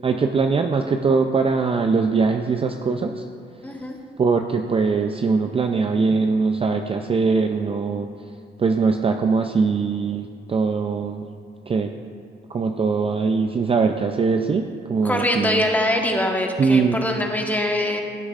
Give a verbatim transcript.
Hay que planear más que todo para los viajes y esas cosas, Ujú. porque pues si uno planea bien, uno sabe qué hacer, uno pues no está como así todo, que como todo ahí sin saber qué hacer, ¿sí? Como Corriendo y a que la deriva a ver qué, por sí, dónde me lleve